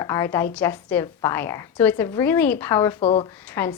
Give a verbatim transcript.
our digestive fire. So it's a really powerful trans